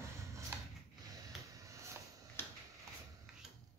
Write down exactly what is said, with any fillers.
(no speech)